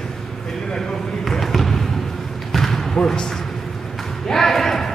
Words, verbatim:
Works. Yeah, yeah.